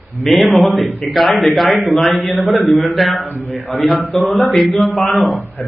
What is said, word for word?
මේ මොහොතේ එකයි දෙකයි තුනයි කියනකොට නිවනට අරිහත් කරවලා පින්දුම පානවා.